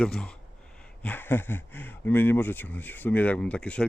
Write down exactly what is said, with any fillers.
On mnie nie może ciągnąć. W sumie jakbym takie szelki